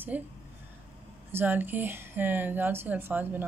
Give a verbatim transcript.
से जाल के जाल से अल्फाज बना